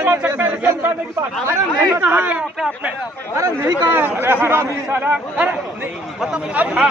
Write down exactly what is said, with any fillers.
अरे नहीं कहा है, अरे नहीं कहा है,